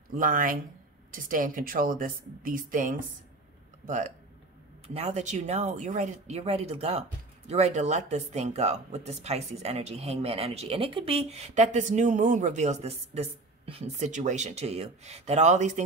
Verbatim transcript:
lying to stay in control of this these things. But now that you know, you're ready, you're ready to go. You're ready to let this thing go with this Pisces energy, Hangman energy. And it could be that this new moon reveals this, this situation to you, that all these things